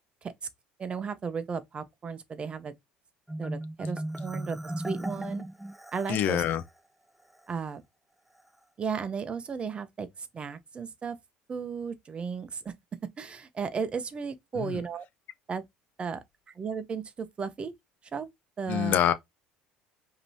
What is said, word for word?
Cats they don't have the regular popcorns, but they have the you know, the Kettle corn, the the sweet one. I like those. Yeah. Uh, yeah, and they also they have, like, snacks and stuff, food, drinks. Uh, it it's really cool, you Mm. know? That uh, have you ever been to Fluffy show? The Nah.